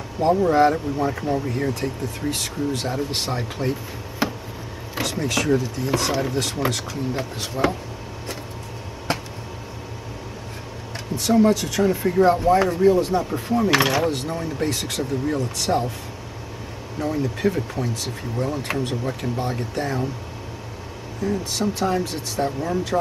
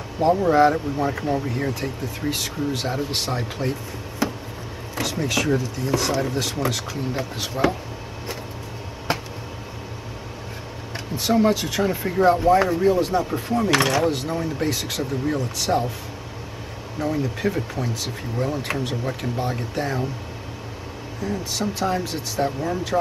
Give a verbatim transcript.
While we're at it, we want to come over here and take the three screws out of the side plate. Just make sure that the inside of this one is cleaned up as well. And so much of trying to figure out why a reel is not performing well is knowing the basics of the reel itself, knowing the pivot points, if you will, in terms of what can bog it down. And sometimes it's that worm drive.